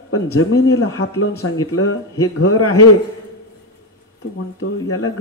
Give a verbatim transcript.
पण जमिनीला हात लावून सांगितलं हे घर आहे, तो म्हणतो याला